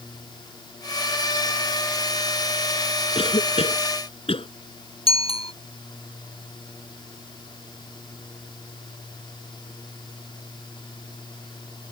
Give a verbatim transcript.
(no speech)